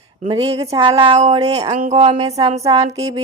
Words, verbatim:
मृगशाला और अंगों में शमशान की